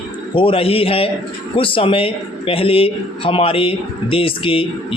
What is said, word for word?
हो रही है। कुछ समय पहले हमारे देश के